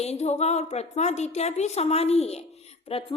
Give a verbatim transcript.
Change होगा और प्रथमादित्य भी समान ही है। प्रथमा